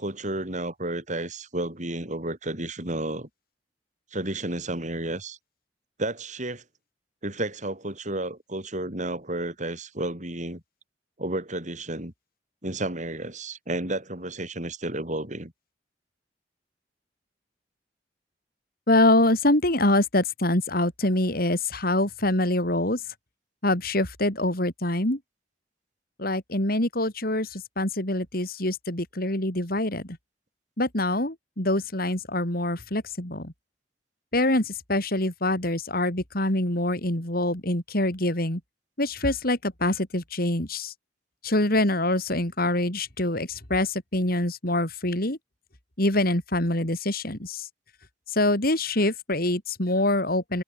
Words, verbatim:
culture now prioritize well-being over traditional tradition in some areas. That shift reflects how cultural culture now prioritize well-being over tradition in some areas, and that conversation is still evolving. Well, something else that stands out to me is how family roles have shifted over time. Like in many cultures, responsibilities used to be clearly divided. But now, those lines are more flexible. Parents, especially fathers, are becoming more involved in caregiving, which feels like a positive change. Children are also encouraged to express opinions more freely, even in family decisions. So, this shift creates more open